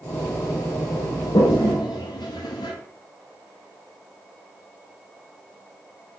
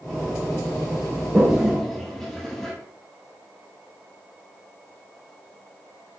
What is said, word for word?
(no speech)